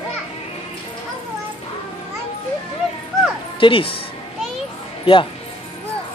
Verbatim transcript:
Teddy's. Yeah.